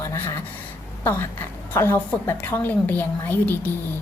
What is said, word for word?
นะคะต่อพอเราฝึกแบบท่องเรียงๆมาอยู่ดีๆ